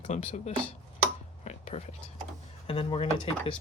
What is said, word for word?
glimpse of this. All right, perfect. And then we're going to take this